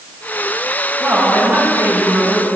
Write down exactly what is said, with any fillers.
Well, I want to give you